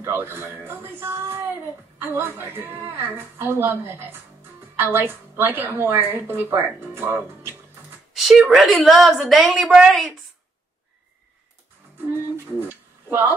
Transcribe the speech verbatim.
Garlic on my hand. Oh my god! I love I like it. it. I love it. I like like yeah. it more than before. Wow. She really loves the dangly braids. Mm-hmm. Well.